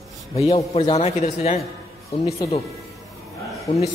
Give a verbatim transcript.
भैया ऊपर जाना है, किधर से जाएं? उन्नीस सौ दो उन्नीस